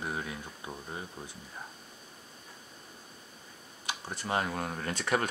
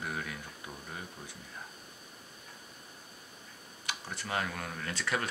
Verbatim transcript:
느린 속도를 보여줍니다. 그렇지만 이거는 렌즈 캡을